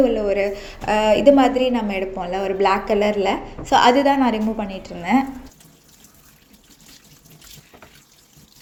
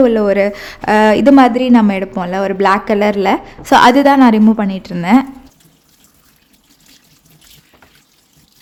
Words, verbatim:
உள்ள ஒரு இது மாதிரி நம்ம எடுப்போம்ல ஒரு பிளாக் கலரில். ஸோ அதுதான் நான் ரிமூவ் பண்ணிகிட்டு இருந்தேன்.